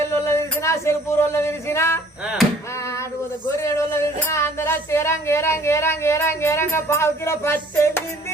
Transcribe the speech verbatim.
చెరుపూరోళ్ళ విరిసిన గొర్రెడోళ్ళ విరిసిన అందరూ చేరంగ ఏరంగ ఏరంగ ఏరంగ ఏరంగ పావు కిలో పచ్చి